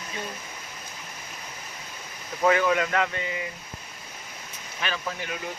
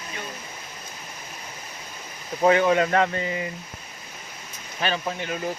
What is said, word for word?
Ito po yung ulam namin. Anong pang niluluto?